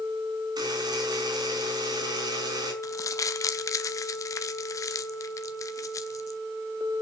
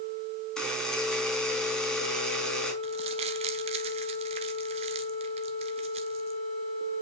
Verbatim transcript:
(no speech)